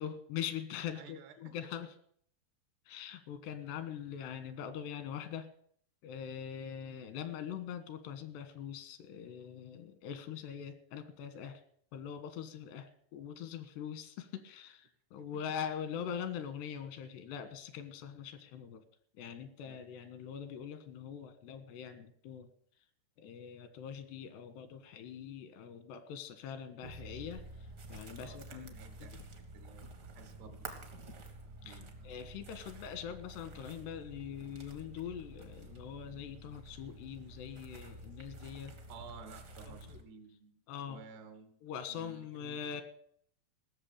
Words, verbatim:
مش بالتلاتة، ايوه ايوه. وكان عامل وكان عامل يعني بقى دور يعني واحدة. آه لما قال لهم بقى انتوا كنتوا عايزين بقى فلوس، آه ايه الفلوس اهي، انا كنت عايز اهل، فاللي هو بقى طز في الاهل وطز في الفلوس. واللي هو بقى غنى الاغنيه ومش عارف ايه. لا بس كان بصراحه مشهد حلو برضه. يعني انت يعني اللي هو ده بيقول لك ان هو لو هيعمل دور آه، تراجيدي او بقى دور حقيقي او بقى قصه فعلا بقى حقيقيه، يعني بقى اه سيبك فعلا من هيبدع في الحتة دي، اه حاسس برضه كده. مم. آه، في بقى شوية بقى شباب مثلا طالعين بقى اليومين دول، آه، اللي هو زي طه دسوقي وزي الناس ديت. اه لا طه دسوقي و اه وعصام مين تاني؟ آه،